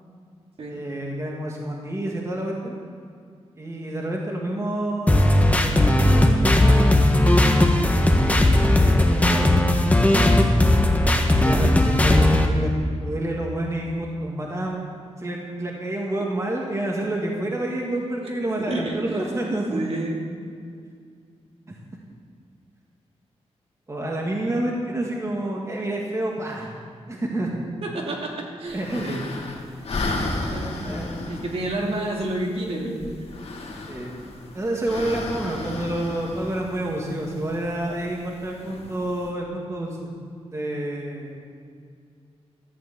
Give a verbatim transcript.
eh, quedan como su mondizos y toda la cuestión. Y de repente los mismos. Los buenos los mataban. Si le, le caía un hueón mal, iban a hacer lo que fuera para que el hueón perdiera y lo mataran. O a la mínima cuestión así como, eh, mira, es feo, pa. El que tiene el arma hace lo que quiere. Eso igual era como cuando los juegos eran muy abusivos, igual era ahí encontrar el punto, el punto de